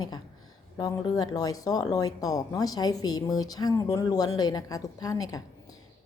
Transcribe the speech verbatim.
นี่ค่ะร่องเลือดรอยเซาะรอยตอกเนาะใช้ฝีมือช่างล้วนๆเลยนะคะทุกท่านเนี่ยค่ะ